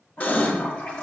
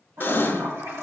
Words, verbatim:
(no speech)